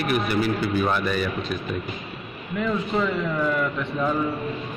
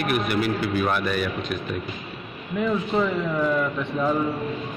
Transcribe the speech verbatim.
कि उस ज़मीन पे विवाद है या कुछ इस तरह की? नहीं, उसको तहसीलदार